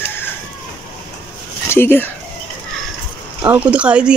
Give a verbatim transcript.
ठीक है, आपको दिखाई दिया